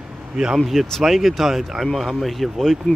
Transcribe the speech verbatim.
Wir haben hier zweigeteilt. Einmal haben wir hier Wolken